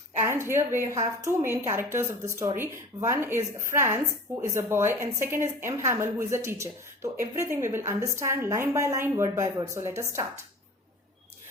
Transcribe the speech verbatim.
And here we have two main characters of the story. One is Franz, who is a boy, and second is M. Hamel, who is a teacher. So everything we will understand line by line, word by word. So let us start.